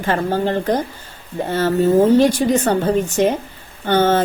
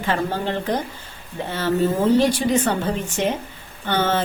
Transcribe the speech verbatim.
ധർമ്മങ്ങൾക്ക് മൂല്യച്യുതി സംഭവിച്ച്